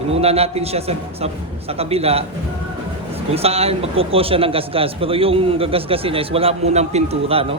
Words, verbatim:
Inuna natin siya sa, sa, sa kabila kung saan magkuko siya ng gasgas. Pero yung gagasgasin niya is wala munang pintura, no?